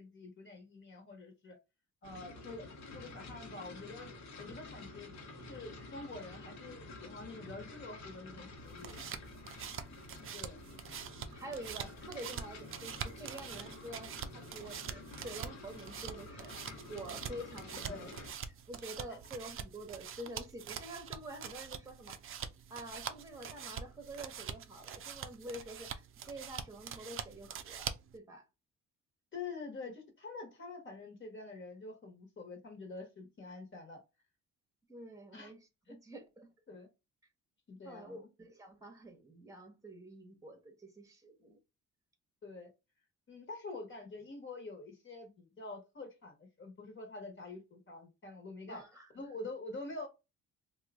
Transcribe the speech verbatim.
自己煮点意面，或者是，呃，做个做个小汉堡，我觉得我觉得感觉是中国人还是喜欢那种比较热乎的那种食物。对，还有一个特别重要的点就是这边人说他比我水龙头里面接的水，我非常的，我觉得会有很多的滋生细菌。现在中国人很多人都说什么啊，生病了干嘛的，喝个热水就好了。中国人不会说是喝一下水龙头的水就好了，对吧？对对对，就是他们他们反正这边的人就很无所谓，他们觉得是挺安全的。对，我也是觉得，对，是这样。我们的想法很一样，对于英国的这些食物。对，嗯，但是我感觉英国有一些比较特产的食，不是说它的炸鱼薯条，你看我都没敢，我都我都我都没有。